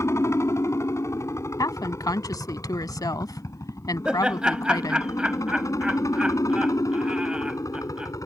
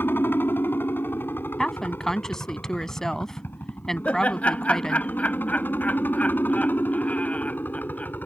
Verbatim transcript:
half unconsciously to herself, and probably quite un-